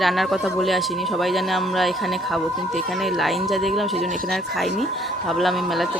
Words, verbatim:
রান্নার কথা বলে আসিনি, সবাই জানে আমরা এখানে খাবো, কিন্তু এখানে লাইন যা দেখলাম সেই জন্য এখানে আর খাইনি। ভাবলাম এই মেলাতে